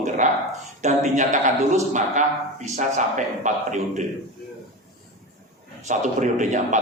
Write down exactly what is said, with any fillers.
gerak dan dinyatakan lulus, maka bisa sampai empat periode. Satu periodenya empat